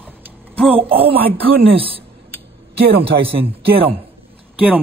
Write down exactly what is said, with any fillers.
Bro, oh my goodness. Get him, Tyson. Get him. Get him.